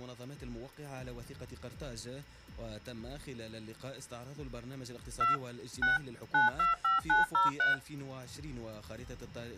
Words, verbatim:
المنظمات الموقعة على وثيقة قرطاج. وتم خلال اللقاء استعراض البرنامج الاقتصادي والاجتماعي للحكومة في أفق ألفين وعشرين وخريطة